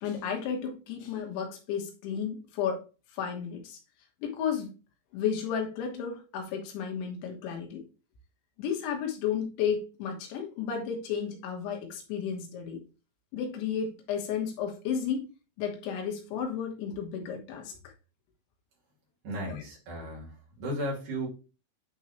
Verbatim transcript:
And I try to keep my workspace clean for five minutes because visual clutter affects my mental clarity. These habits don't take much time, but they change how I experience the day. They create a sense of easy that carries forward into bigger tasks. Nice. Uh, those are few